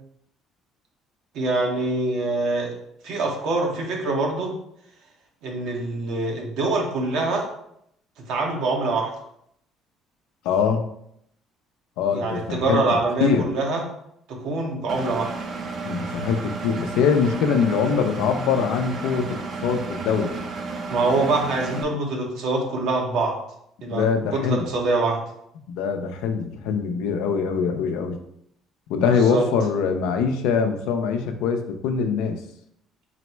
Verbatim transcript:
يعني آه، في افكار، في فكره برضو ان ال- الدول كلها تتعامل بعمله واحده. اه اه، انت يعني التجاره فهمت العالميه كتير. كلها تكون بعمله واحده. انت فهمت كتير، بس هي المشكله ان العمله بتعبر عن قوه اقتصاد الدوله. ما هو بقى احنا عايزين نربط الاقتصادات كلها ببعض، ده يبقى ده كتله حلم، اقتصاديه واحده. ده ده حلم حلم كبير قوي قوي قوي قوي. وده بالظبط. هيوفر معيشه، مستوى معيشه كويس لكل الناس.